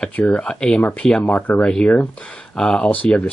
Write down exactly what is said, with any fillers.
Got your A M or P M marker right here. Uh, also, you have your